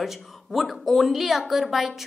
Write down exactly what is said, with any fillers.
would only occur by